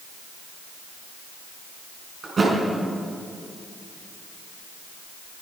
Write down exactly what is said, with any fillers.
(no speech)